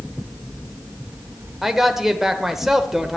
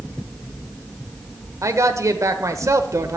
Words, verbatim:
I got to get back myself, don't I?